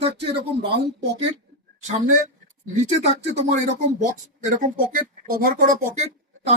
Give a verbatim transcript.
থাকছে এরকম round pocket, সামনে নিচে থাকছে তোমার এরকম বক্স, এরকম পকেট, কভার করা পকেট,